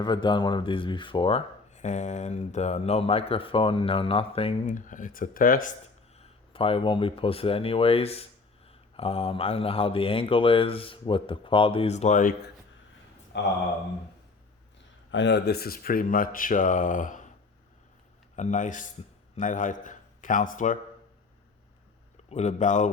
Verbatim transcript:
Never done one of these before, and uh, no microphone, no nothing. It's a test. Probably won't be posted anyways. Um, I don't know how the angle is, what the quality is like. Um, I know this is pretty much uh, a nice night hike counselor with a bell